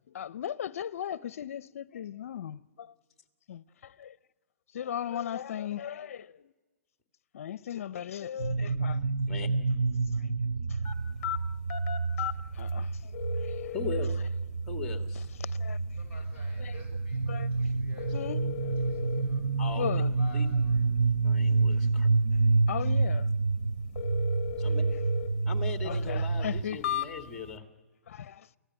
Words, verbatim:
Uh, Linda just left because she just slipped his room. She the only one I seen. I ain't seen nobody else. Uh-uh. Who else? Who else? Hmm? Oh, the thing was crazy. Oh, yeah. I'm mad, I'm mad that he got live this year in Nashville, though.